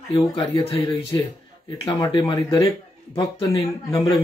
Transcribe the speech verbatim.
એવું કાર્ય થઈ રહ્યું છે। એટલા માટે મારી દરેક ભક્તની નમ્ર